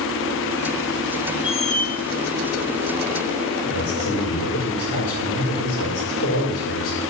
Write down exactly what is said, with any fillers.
Das ist irgendwie, du sagst, das ist